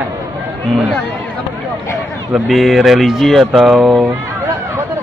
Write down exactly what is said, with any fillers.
Hmm. Lebih religi atau